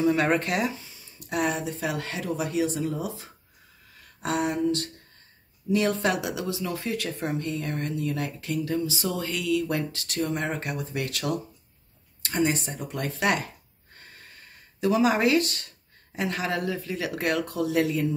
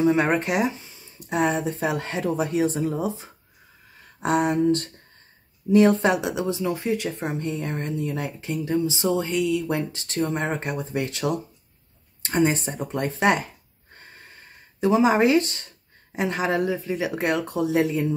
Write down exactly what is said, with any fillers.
from America. Uh, they fell head over heels in love, and Neil felt that there was no future for him here in the United Kingdom, so he went to America with Rachel and they set up life there. They were married and had a lovely little girl called Lillian